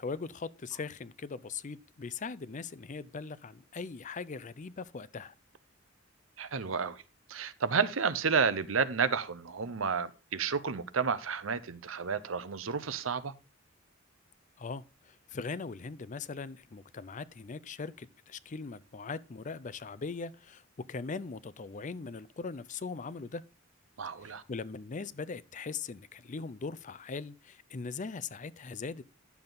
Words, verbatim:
تواجد خط ساخن كده بسيط بيساعد الناس إن هي تبلغ عن أي حاجة غريبة في وقتها. حلو أوي. طب هل في أمثلة لبلاد نجحوا إن هم يشركوا المجتمع في حماية الانتخابات رغم الظروف الصعبة؟ آه، في غانا والهند مثلا المجتمعات هناك شاركت بتشكيل مجموعات مراقبة شعبية، وكمان متطوعين من القرى نفسهم عملوا ده. معقولة؟ ولما الناس بدأت تحس إن كان ليهم دور فعال، النزاهة ساعتها زادت.